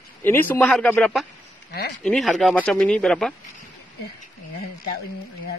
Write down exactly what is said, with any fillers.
Ini semua harga berapa? Hah? Ini harga macam ini berapa? Eh, tahun